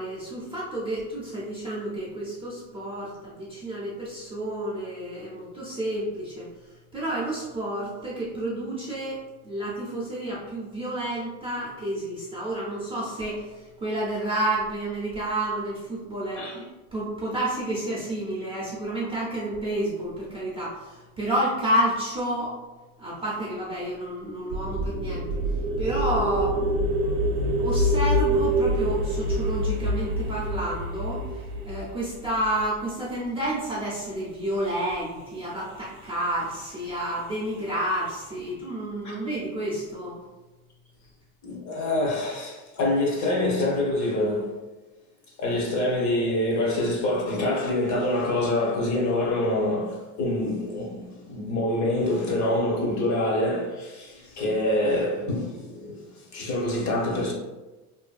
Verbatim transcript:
Sul fatto che tu stai dicendo che questo sport avvicina le persone, è molto semplice, però è lo sport che produce la tifoseria più violenta che esista. Ora non so se quella del rugby americano, del football, è, può, può darsi che sia simile, eh, sicuramente anche del baseball, per carità, però il calcio, a parte che vabbè io non, non lo amo per niente, però osservo proprio sociologicamente parlando eh, questa, questa tendenza ad essere violenti, ad attaccarsi, a denigrarsi. Tu non, non vedi questo? Uh, agli estremi è sempre così, però. Agli estremi di qualsiasi sport, il calcio è diventato una cosa così enorme, un, un movimento, un fenomeno culturale, che ci sono così tante persone